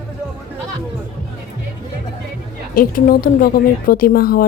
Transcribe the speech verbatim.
একটু নতুন রকমের প্রতিমা হওয়ার